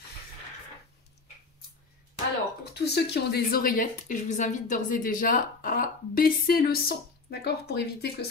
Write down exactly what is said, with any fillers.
Alors, pour tous ceux qui ont des oreillettes, je vous invite d'ores et déjà à baisser le son, d'accord, pour éviter que